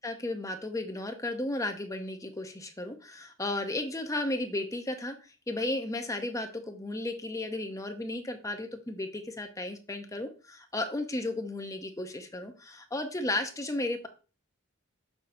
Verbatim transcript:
ताकि मैं बातों को इग्नोर कर दूँ और आगे बढ़ने की कोशिश करूँ। और एक जो था मेरी बेटी का था कि भई मैं सारी बातों को भूलने के लिए अगर इग्नोर भी नहीं कर पा रही हूँ तो अपनी बेटी के साथ टाइम स्पेंड करूँ और उन चीज़ों को भूलने की कोशिश करूँ। और जो लास्ट जो मेरे पा